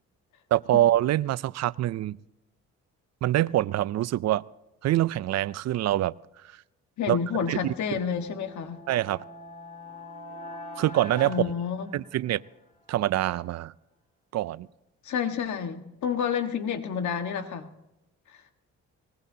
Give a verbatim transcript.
แต่พอเล่นมาสักพักหนึ่งมันได้ผลทำรู้สึกว่าเฮ้ยเราแข็งแรงขึ้นเราแบบเราเห็นผลชัดเจนเลยใช่ไหมคะใช่ครับคือก่อนหน้าเนี้ยอ๋ผมเล่อนฟิตเนสธรรมดามาก่อนใช่ใช่ตุ้มก็เล่นฟิตเนสธรรมดานี่แหละค่ะ